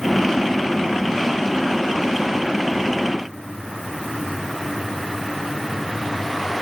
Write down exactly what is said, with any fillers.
(no speech)